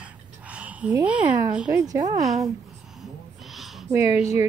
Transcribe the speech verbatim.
Yeah, good job. Where's your